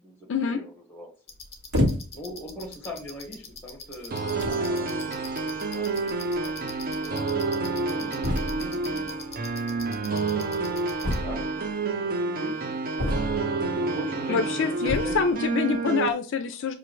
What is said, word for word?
Мгм. он назывался. Ну, он просто сам нелогичный, потому что... Вообще фильм сам тебе не понравился или сюжет?